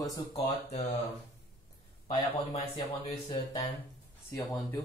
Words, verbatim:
Also cot uh, pi upon two minus c upon two is uh, tan c upon two.